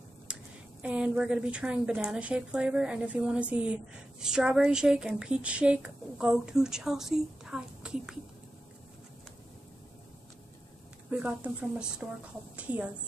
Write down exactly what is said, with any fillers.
And we're going to be trying banana shake flavor. And if you want to see strawberry shake and peach shake, go to Chelsea Thai K P. We got them from a store called Tia's.